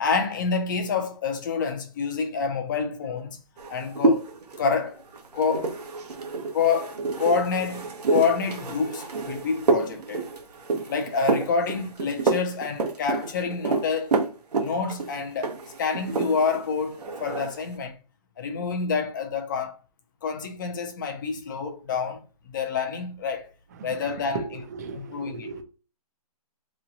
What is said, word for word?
And in the case of uh, students using uh, mobile phones and co- cor- co- co- coordinate coordinate groups will be projected, like uh, recording lectures and capturing note- notes and scanning Q R code for the assignment, removing that uh, the con- consequences might be slow down their learning, right, rather than im- improving it.